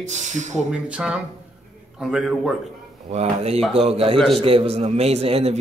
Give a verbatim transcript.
You call me anytime. I'm ready to work. Wow, there you Bye. go, guys. He just gave us an amazing interview.